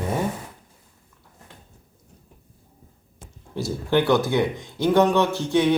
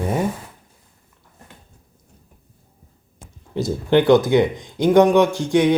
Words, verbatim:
그치? 그러니까 어떻게 인간과 기계의